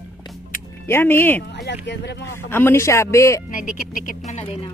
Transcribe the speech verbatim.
Yummy. Amo ni Shabi. Nadikit-dikit man na din.